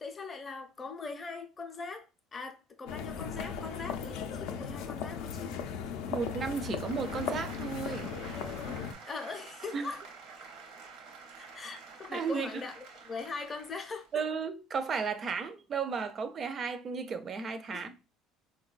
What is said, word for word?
Tại sao lại là có mười hai con giáp? À, có bao nhiêu con giáp? Con giáp thì chỉ có mười hai con giáp thôi chứ. Một năm chỉ có một con giáp thôi. Ờ. Phải câu hỏi đã. mười hai con giáp. Ừ, có phải là tháng đâu mà có mười hai như kiểu mười hai tháng.